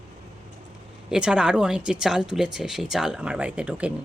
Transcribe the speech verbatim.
এছাড়া আরও অনেক যে চাল তুলেছে সেই চাল আমার বাড়িতে ঢোকেনি।